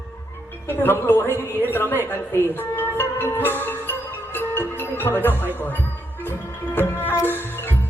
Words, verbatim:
ทำตัวให้ดีนะสำหรับแม่กันซีข้าพเจ้าไปก่อน